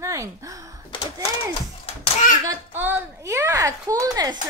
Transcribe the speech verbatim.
Nine. It is. We got all, yeah, coolness.